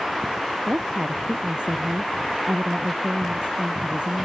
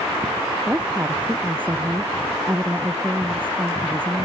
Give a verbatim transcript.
I like how the treatment said no, evidently fearing the strength of his arm.